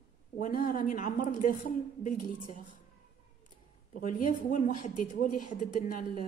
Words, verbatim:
وانا راني نعمر لداخل بالكليتير. الغولياف هو المحدد، هو اللي يحدد لنا